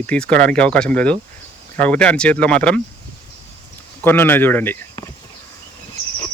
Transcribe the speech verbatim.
తీసుకోవడానికి అవకాశం లేదు. కాకపోతే ఆయన చేతిలో మాత్రం కొన్ని ఉన్నాయి చూడండి.